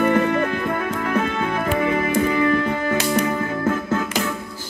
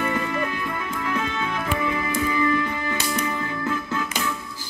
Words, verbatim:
(no speech)